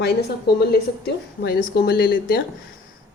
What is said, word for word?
minus आप common ले सकते हो, माइनस कॉमन ले लेते हैं